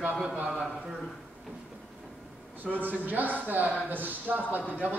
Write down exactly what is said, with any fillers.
So it suggests that the stuff like the devil